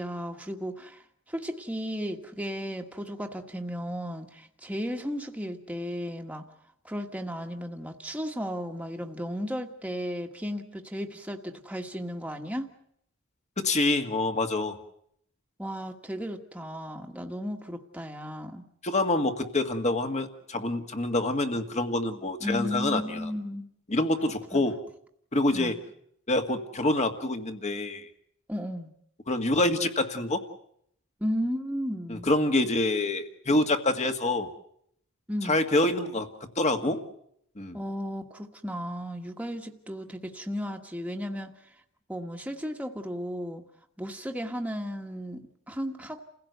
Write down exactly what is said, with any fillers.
야 그리고 솔직히 그게 보조가 다 되면 제일 성수기일 때 막 그럴 때나 아니면은 막 추석 막 이런 명절 때 비행기표 제일 비쌀 때도 갈 수 있는 거 아니야? 그치, 어, 맞아. 와 되게 좋다. 나 너무 부럽다 야. 휴가만 뭐 그때 간다고 하면, 잡은, 잡는다고 하면은 그런 거는 뭐 제한사항은 아니야. 음. 이런 것도 아, 좋고, 그리고 응, 이제 내가 곧 결혼을 앞두고 있는데, 응, 응. 뭐 그런 육아휴직 같은 거? 음, 음, 그런 게 이제 배우자까지 해서 잘 음. 되어 있는 것 같더라고. 음, 어, 그렇구나. 육아휴직도 되게 중요하지. 왜냐면, 그거 뭐 실질적으로 못 쓰게 하는, 하,